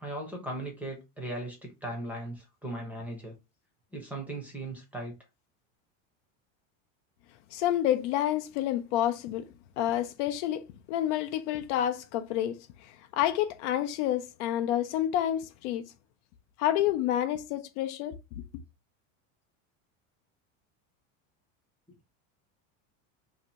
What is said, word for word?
I also communicate realistic timelines to my manager if something seems tight. Some deadlines feel impossible, uh, especially when multiple tasks coverage. I get anxious and uh, sometimes freeze. How do you manage such pressure?